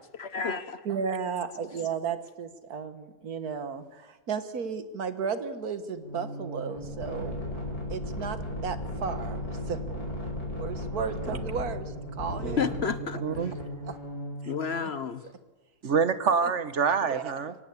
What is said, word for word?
Yeah, yeah, that's just, um, you know. Now, see, my brother lives in Buffalo, so it's not that far. So, worst, worst, come to worst, call him. Mhm. Wow. Rent a car and drive, Yeah, huh?